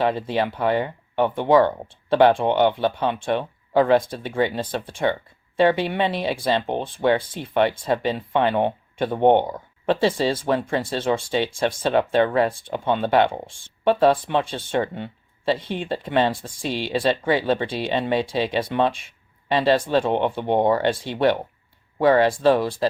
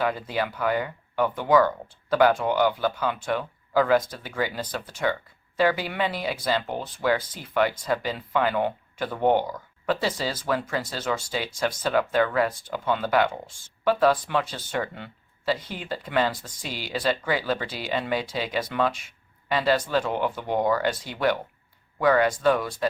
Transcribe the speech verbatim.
decided the empire of the world. The Battle of Lepanto arrested the greatness of the Turk. There be many examples where sea fights have been final to the war, but this is when princes or states have set up their rest upon the battles. But thus much is certain, that he that commands the sea is at great liberty and may take as much and as little of the war as he will, whereas those that